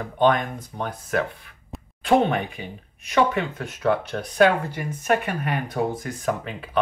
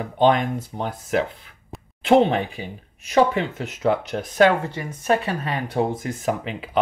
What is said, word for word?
of irons myself. Tool making, shop infrastructure, salvaging second-hand tools is something I